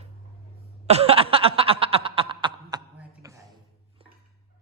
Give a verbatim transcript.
ว่าจังได